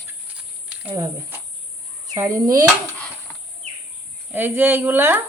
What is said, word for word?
এইভাবে ছাড়িয়ে নিয়ে এই যে এইগুলা